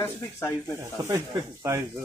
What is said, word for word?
specific size में size